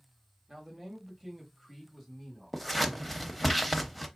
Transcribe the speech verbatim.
Now the name of the king of Crete was Minos.